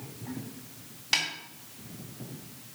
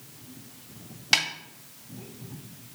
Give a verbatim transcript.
(no speech)